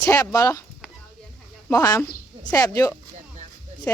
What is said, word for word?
แซ่บบ่ล่ะบ่หามแซ่บอยู่